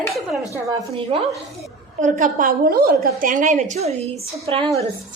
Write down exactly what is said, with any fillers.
சூப்பரான stove off பண்ணிடுவோம். ஒரு கப் அவலும் ஒரு கப் தேங்காயும் வச்சு ஒரு சூப்பரான ஒரு